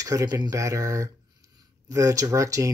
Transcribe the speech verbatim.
could have been better. The directing